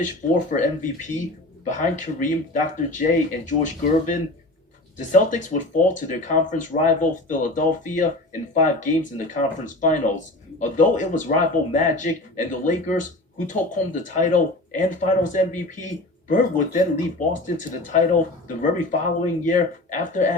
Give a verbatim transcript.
four for M V P, behind Kareem, Doctor J, and George Gervin. The Celtics would fall to their conference rival Philadelphia in five games in the conference finals. Although it was rival Magic and the Lakers who took home the title and finals M V P, Bird would then lead Boston to the title the very following year after